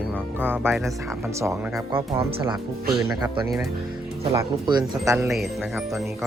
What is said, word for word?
ก็ใบละ สามพันสองร้อย นะครับก็พร้อมสลักลูกปืนนะครับตัวนี้นะสลักลูกปืนสแตนเลสนะครับตัวนี้ก็